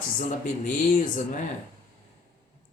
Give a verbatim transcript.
a beleza, não é?